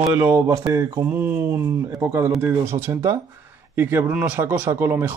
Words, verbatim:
modelo bastante común, época de los ochenta, y que Bruno sacó, sacó lo mejor.